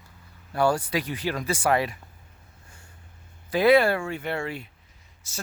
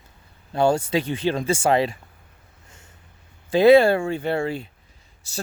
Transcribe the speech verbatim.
Now let's take you here on this side. Very, very